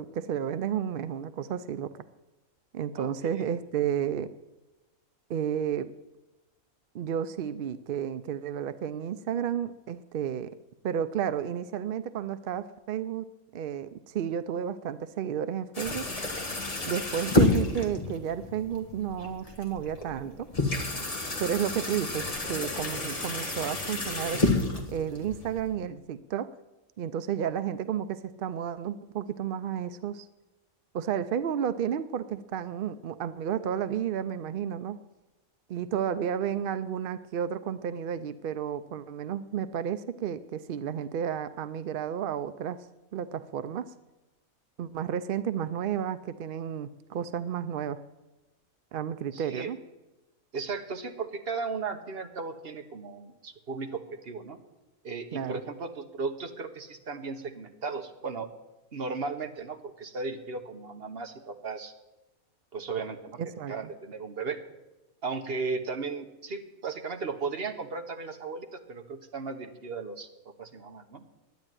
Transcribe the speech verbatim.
qué sé yo, vendes un mes, una cosa así loca. Ok. Entonces, este, eh, yo sí vi que, que de verdad que en Instagram, este, pero claro, inicialmente cuando estaba Facebook, eh, sí, yo tuve bastantes seguidores en Facebook. Después yo vi que, que ya el Facebook no se movía tanto, pero es lo que tú dices, que comen- comenzó a funcionar el Instagram y el TikTok, y entonces ya la gente como que se está mudando un poquito más a esos. O sea, el Facebook lo tienen porque están mu- amigos de toda la vida, me imagino, ¿no? Y todavía ven alguna que otro contenido allí, pero por lo menos me parece que, que sí, la gente ha, ha migrado a otras plataformas más recientes, más nuevas, que tienen cosas más nuevas, a mi criterio, ¿no? Sí, exacto, sí, porque cada una al fin y al cabo tiene como su público objetivo, ¿no? Eh, y por Claro, ejemplo, tus productos creo que sí están bien segmentados. Bueno, normalmente, ¿no? Porque está dirigido como a mamás y papás, pues obviamente, ¿no? Que acaban exacto. de tener un bebé. Aunque también, sí, básicamente lo podrían comprar también las abuelitas, pero creo que está más dirigido a los papás y mamás, ¿no?